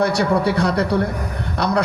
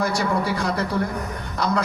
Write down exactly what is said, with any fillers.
হয়েছে প্রতীক হাতে তুলে আমরা